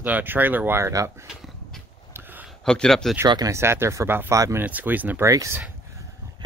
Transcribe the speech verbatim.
the trailer wired up, hooked it up to the truck, and I sat there for about five minutes squeezing the brakes.